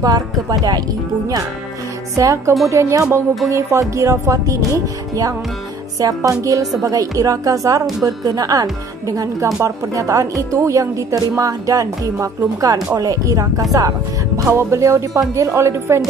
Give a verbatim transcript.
bar kepada ibunya. Saya kemudiannya menghubungi Fagira Fatini yang saya panggil sebagai Ira Kazar berkenaan dengan gambar pernyataan itu yang diterima dan dimaklumkan oleh Ira Kazar bahawa beliau dipanggil oleh defender